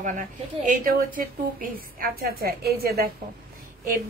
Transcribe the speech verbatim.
এইটা হচ্ছে two piece. আচ্ছা আচ্ছা, এই যে দেখো এই